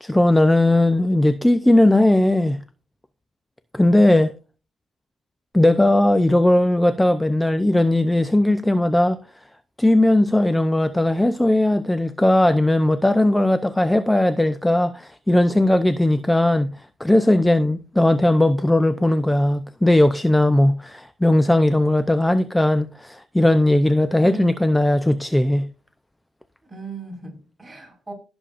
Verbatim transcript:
주로 나는 이제 뛰기는 해. 근데 내가 이런 걸 갖다가 맨날 이런 일이 생길 때마다 뛰면서 이런 걸 갖다가 해소해야 될까? 아니면 뭐 다른 걸 갖다가 해봐야 될까? 이런 생각이 드니까 그래서 이제 너한테 한번 물어를 보는 거야. 근데 역시나 뭐 명상 이런 걸 갖다가 하니까 이런 얘기를 갖다 해주니까 나야 좋지. 음. 어,